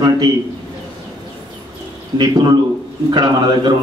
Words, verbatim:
నిపుణులు ఇక్కడ మన దగ్గర